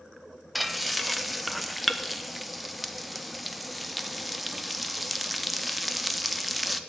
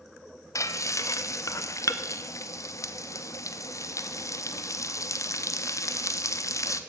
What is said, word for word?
(no speech)